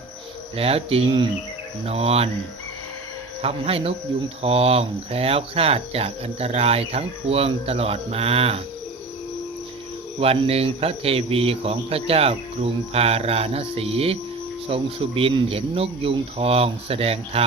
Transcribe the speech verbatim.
แล้วจึงนอนทำให้นกยุงทองแคล้วคลาดจากอันตรายทั้งปวงตลอดมาวันหนึ่งพระเทวีของพระเจ้ากรุงพาราณสีทรงสุบินเห็นนกยุงทองแสดงธรรม